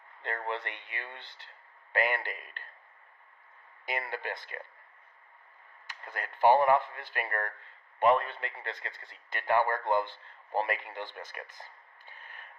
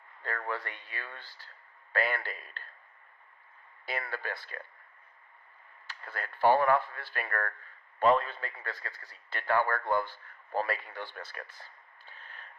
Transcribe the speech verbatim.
there was a used Band-Aid in the biscuit. Because it had fallen off of his finger while he was making biscuits because he did not wear gloves while making those biscuits.